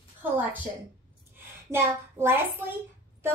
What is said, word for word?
collection. Now, lastly,